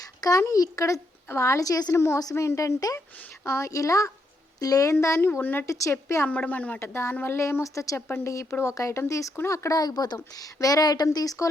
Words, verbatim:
కానీ ఇక్కడ వాళ్ళు చేసిన మోసం ఏంటంటే ఇలా లేని దాన్ని ఉన్నట్టు చెప్పి అమ్మడం అనమాట. దానివల్ల ఏమొస్తుంది చెప్పండి, ఇప్పుడు ఒక ఐటెం తీసుకుని అక్కడ ఆగిపోతాం, వేరే ఐటెం తీసుకో